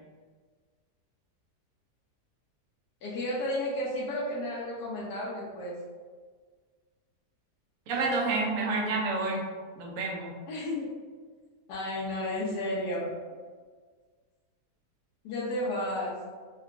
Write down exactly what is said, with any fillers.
Es que yo te dije que sí, pero que no era recomendable, pues. Ya me enojé, mejor ya me voy. Nos vemos. Ay, no, en serio. Ya te vas.